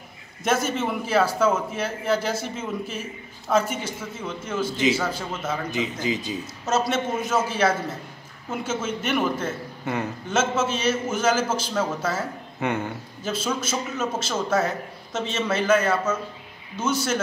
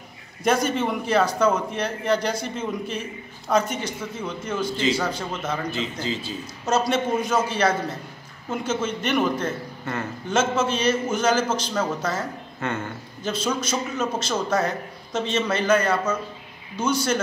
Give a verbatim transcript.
जैसी भी उनकी आस्था होती है या जैसी भी उनकी आर्थिक स्थिति होती है उसके हिसाब से वो धारण करते हैं। जी, जी। और अपने पूर्वजों की याद में उनके कोई दिन होते हैं, लगभग ये उजाले पक्ष में होता है। जब शुक्ल शुक्ल पक्ष होता है तब ये महिला यहाँ पर दूध से